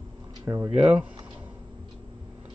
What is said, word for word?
There we go.